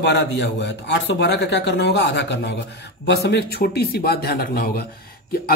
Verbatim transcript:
बारह दिया हुआ है, तो आठ सौ बारह का क्या करना होगा, आधा करना होगा। बस हमें एक छोटी सी बात ध्यान रखना होगा कि